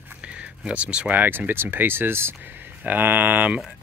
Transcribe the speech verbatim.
I've got some swags and bits and pieces. Um,